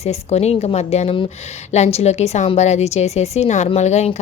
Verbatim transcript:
చేసుకొని ఇంకా మధ్యాహ్నం లంచ్లోకి సాంబార్ అది చేసేసి నార్మల్గా ఇంకా